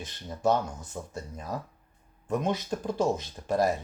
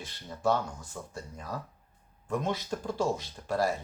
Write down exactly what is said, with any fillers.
рішення даного завдання, ви можете продовжити перегляд